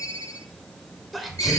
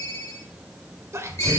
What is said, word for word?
(no speech)